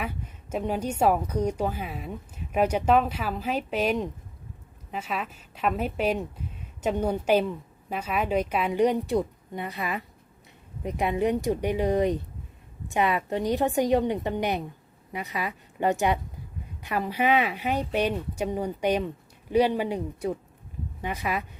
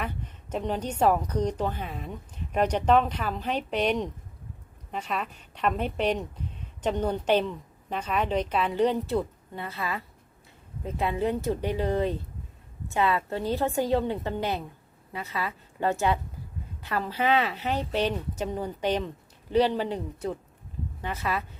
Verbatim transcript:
จำนวนที่สองคือตัวหารเราจะต้องทำให้เป็นนะคะทำให้เป็นจำนวนเต็มนะคะโดยการเลื่อนจุดนะคะโดยการเลื่อนจุดได้เลยจากตัวนี้ทศนิยมหนึ่งตำแหน่งนะคะเราจะทำห้าให้เป็นจำนวนเต็มเลื่อนมาหนึ่งจุดนะคะ